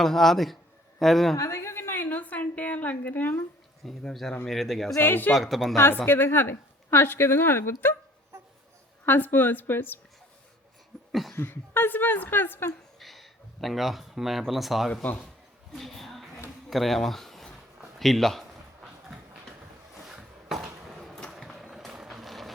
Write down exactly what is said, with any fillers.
ਆ ਦੇਖ ਆ ਦੇਖ ਕਿੰਨਾ ਇਨੋਸੈਂਟ ਹੈ ਲੱਗ ਰਿਹਾ ਨਾ ਇਹ ਤਾਂ ਵਿਚਾਰਾ ਮੇਰੇ ਤੇ ਗਿਆ ਸਾਊ ਭਗਤ ਬੰਦਾ ਹੱਸ ਕੇ ਦਿਖਾ ਦੇ ਹੱਸ ਕੇ ਦਿਖਾ ਦੇ ਪੁੱਤ ਹੱਸ ਹੱਸ ਹੱਸ ਹੱਸ ਹੱਸ ਹੱਸ ਚੰਗਾ ਮੈਂ ਪਹਿਲਾਂ ਸਾਗ ਤੋਂ ਕਰਿਆ ਵਾ ਹੀਲਾ